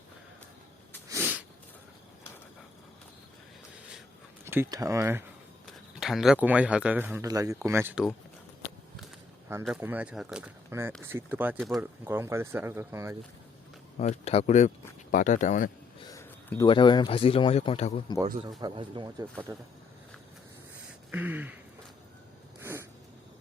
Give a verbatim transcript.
ঠিক মানে ঠান্ডাটা কমে আছে, হালকা হালকা ঠান্ডা লাগে, কমে আছে, তো ঠান্ডা কমে আছে হালকা হালকা, মানে শীত তো পাচ্ছে, এবার গরমকালে হালকা কমে আছে। আর ঠাকুরের পাটাটা মানে দু আটা ভাসিলাম আছে, কোনো ঠাকুর বড় ঠাকুর ভাসিলাম আছে পাটাটা।